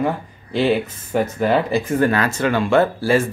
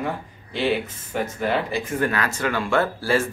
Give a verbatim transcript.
A x such that x is a natural number less than